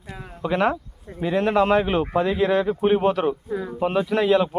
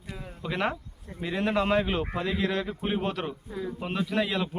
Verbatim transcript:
ఓకేనా? మీరు ఏంటంటే అమాయకులు పదికి ఇరవైకి కూలికి పోతారు, వంద వచ్చినా ఇవాళ